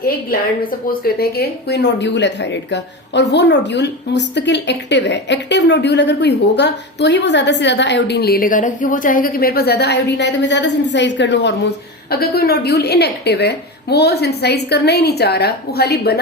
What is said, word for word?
एक ग्लैंड में सपोज करते हैं कि कोई नोड्यूल है थायराइड का और वो नोड्यूल मुस्तकिल एक्टिव है, एक्टिव नोड्यूल अगर कोई होगा तो ही वो ज्यादा से ज्यादा आयोडीन ले लेगा ना, क्योंकि वो चाहेगा कि मेरे पास ज्यादा आयोडीन आए तो मैं ज्यादा सिंथेसाइज कर लूं हार्मोन्स। अगर कोई नोड्यूल इनएक्टिव है, वो सिंथेसाइज करना ही नहीं चाह रहा, वो खाली बना